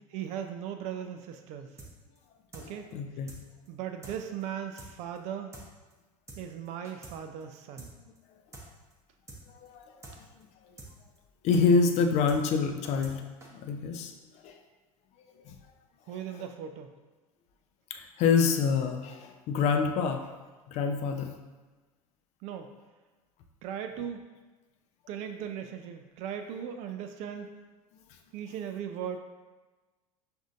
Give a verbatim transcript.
He has no brothers and sisters. Okay? Okay. But this man's father is my father's son. He is the grandchild, child, I guess. Who is in the photo? His uh, grandpa, grandfather. No. Try to connect the relationship. Try to understand each and every word